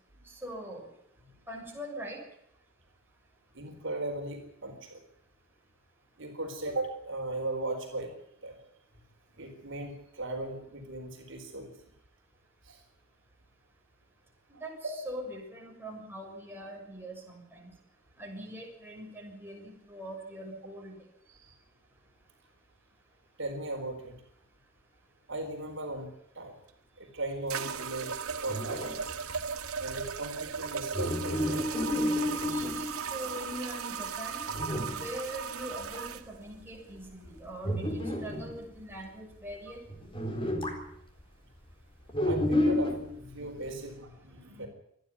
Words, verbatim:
So, punctual, right? Incredibly punctual. You could set uh, your watch by that. It made travel between cities so easy. That's so different from how we are here sometimes. A delayed train can really throw off your whole day. Tell me about it. I remember one time a train was delayed for hours and it completely messed up my day. So, when you are in Japan, were you able to communicate easily, or did you struggle with the language barrier? I picked up a few basic